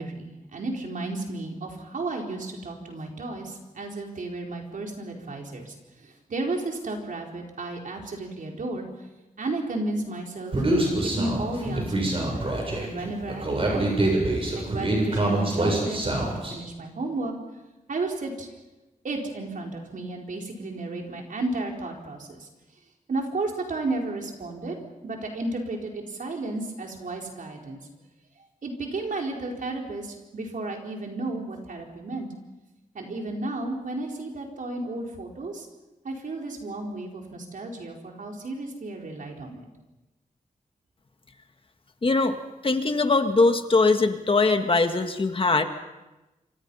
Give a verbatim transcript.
and it reminds me of how I used to talk to my toys as if they were my personal advisors. There was a stuffed rabbit I absolutely adored, and I convinced myself Produced with Sound, the Free Sound Project, a collaborative database of Creative Commons licensed sounds. Finish my homework, I would sit it in front of me and basically narrate my entire thought process. And of course, the toy never responded, but I interpreted its silence as wise guidance. It became my little therapist before I even know what therapy meant. And even now, when I see that toy in old photos, I feel this warm wave of nostalgia for how seriously I relied on it. You know, thinking about those toys and toy advisors you had,